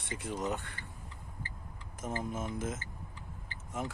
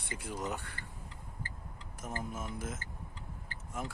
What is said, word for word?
sekiz olarak tamamlandı. Ankara